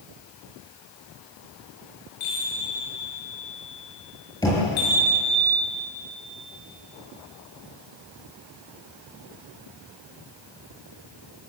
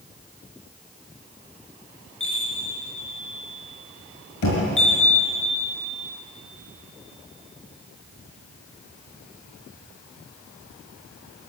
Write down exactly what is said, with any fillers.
(no speech)